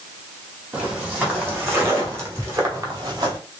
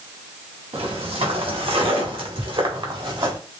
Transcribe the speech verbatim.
(no speech)